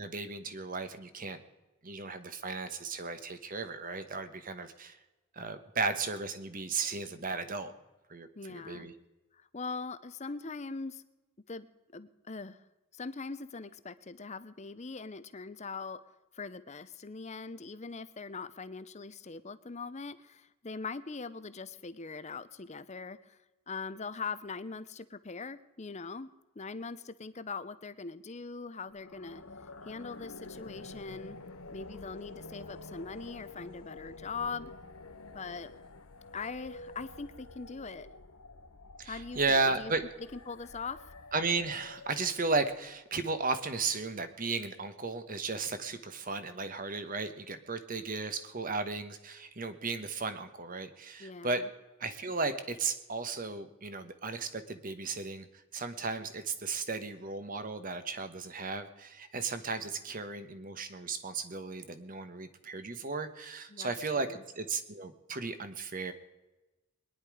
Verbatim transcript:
a baby into your life and you can't you don't have the finances to like take care of it, right? That would be kind of uh, bad service, and you'd be seen as a bad adult for your for your Yeah. baby. Well, sometimes the uh, uh, sometimes it's unexpected to have a baby and it turns out for the best in the end, even if they're not financially stable at the moment, they might be able to just figure it out together. Um, they'll have nine months to prepare, you know, nine months to think about what they're going to do, how they're going to handle this situation. Maybe they'll need to save up some money or find a better job, but I I think they can do it. How do you feel? Do Yeah, you but think they can pull this off? I mean, I just feel like people often assume that being an uncle is just like super fun and lighthearted, right? You get birthday gifts, cool outings, you know, being the fun uncle, right? But Yeah. I feel like it's also, you know, the unexpected babysitting. Sometimes it's the steady role model that a child doesn't have. And sometimes it's carrying emotional responsibility that no one really prepared you for. So I That's feel like true. it's it's you know pretty unfair